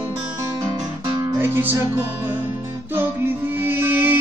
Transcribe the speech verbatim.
έχεις ακόμα το κλειδί.